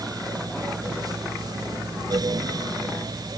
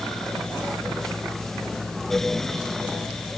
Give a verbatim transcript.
(no speech)